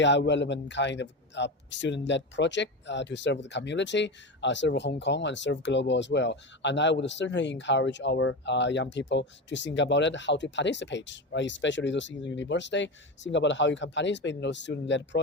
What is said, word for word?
relevant kind of uh, student-led project uh, to serve the community, uh, serve Hong Kong, and serve global as well. And I would certainly encourage our uh, young people to think about it, how to participate, right? Especially those in the university, think about how you can participate in those student-led projects.